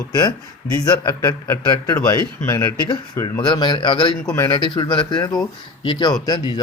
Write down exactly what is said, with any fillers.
होते हैं, these are attracted by magnetic field. मगर अगर इनको मैग्नेटिक फील्ड में रखते हैं तो ये क्या होते हैं, दीज